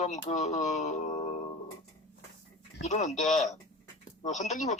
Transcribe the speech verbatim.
좀 그 이러는데 그 흔들리고